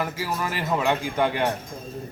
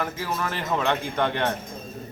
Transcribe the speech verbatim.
ਕਿ ਉਹਨਾਂ ਨੇ ਹਮਲਾ ਕੀਤਾ ਗਿਆ ਹੈ।